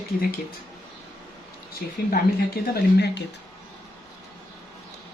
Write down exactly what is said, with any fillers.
كده كده. شايفين بعملها كده، بلمها كده.